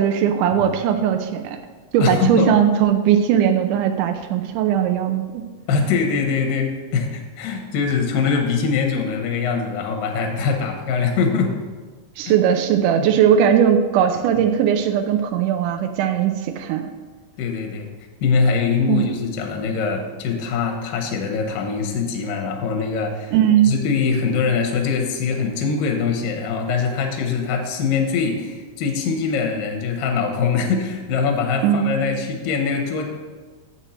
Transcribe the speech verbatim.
是还我票票钱，就把秋香从鼻青脸肿状态打成漂亮的样子。啊，对对对对，就是从那个鼻青脸肿的那个样子，然后把它它打漂亮。是的，是的，就是我感觉这种搞笑电影特别适合跟朋友啊和家人一起看。对对对，里面还有一幕就嗯是讲的那个，就是他他写的那个《唐寅诗集》嘛，然后那个就嗯是对于很多人来说，这个是一个很珍贵的东西，然后但是他就是他身边最最亲近的人，就是他老公，然后把他放在嗯那去垫那个桌